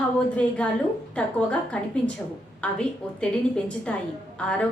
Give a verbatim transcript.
భావోద్వేగాలు తక్కువగా కనిపించవు, అవి ఒత్తిడిని పెంచుతాయి, ఆరోగ్య